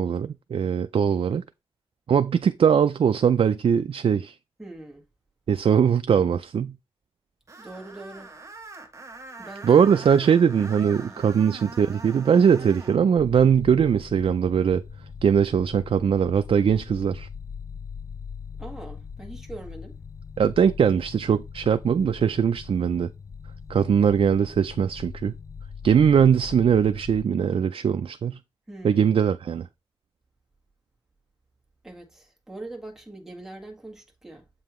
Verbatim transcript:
olarak, e, doğal olarak. Ama bir tık daha altı olsan belki şey, Hmm. e, sorumluluk da almazsın. Doğru doğru. Ben Bu arada sen şey dedin hani kadın için tehlikeli. Bence de tehlikeli ama ben görüyorum Instagram'da böyle gemide çalışan kadınlar da var. Hatta genç kızlar. aa ben hiç görmedim. Ya denk gelmişti, çok şey yapmadım da şaşırmıştım ben de. Kadınlar genelde seçmez çünkü. Gemi mühendisi mi ne, öyle bir şey mi ne, öyle bir şey olmuşlar. Ve Hmm. gemideler yani. Evet. Bu arada bak şimdi gemilerden konuştuk ya.